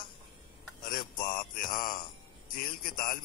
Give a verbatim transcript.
अरे बाप रे, हाँ जेल के दाल